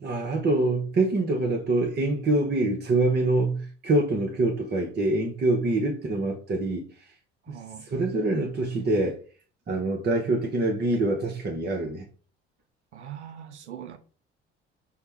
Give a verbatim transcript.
あ、あと、北京とかだと遠鏡ビール、ツバメの京都の京と書いて遠鏡ビールっていうのもあったり、あそれぞれの都市であの代表的なビールは確かにあるね。あ、ああ、そうなの。